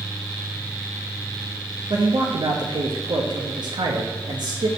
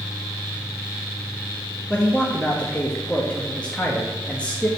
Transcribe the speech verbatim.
When he walked about the paved court till it was tired, and skipped